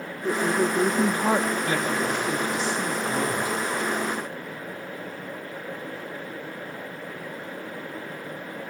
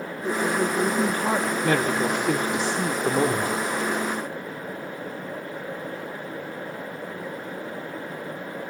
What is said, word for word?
the bleeding heart metaphor is to see the moment.